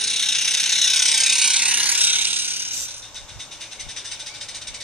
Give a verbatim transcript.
(no speech)